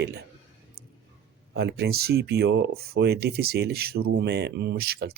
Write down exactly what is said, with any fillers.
Al principio fue difícil, शुरू में मुश्किल